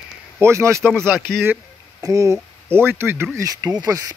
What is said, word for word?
Hoje nós estamos aqui com oito estufas